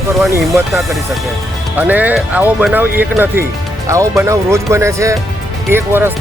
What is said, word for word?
કરવાની હિંમત ના કરી શકે. અને આવો બનાવ એક નથી, આવો બનાવ રોજ બને છે. એક વર્ષ